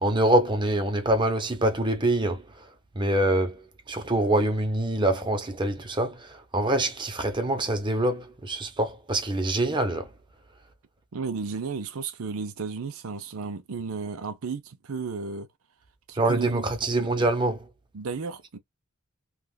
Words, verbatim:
En Europe, on est, on est pas mal aussi, pas tous les pays, hein, mais euh, surtout au Royaume-Uni, la France, l'Italie, tout ça. En vrai, je kifferais tellement que ça se développe, ce sport, parce qu'il est génial, genre. Oui, il est génial et je pense que les États-Unis, c'est un, c'est un- une, euh, un pays qui peut, euh, qui Genre peut le développer. démocratiser mondialement. D'ailleurs,